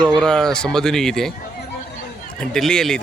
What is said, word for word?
ಅವರ ಸಮಾಧಿನೂ ಇದೆ, ಡೆಲ್ಲಿಯಲ್ಲಿ.